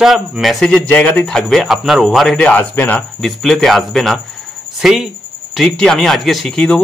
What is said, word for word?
মেসেজের জায়গাতেই থাকবে, আপনার ওভারহেডে আসবে না, ডিসপ্লেতে আসবে না। সেই ট্রিকটি আমি আজকে শিখিয়ে দেবো।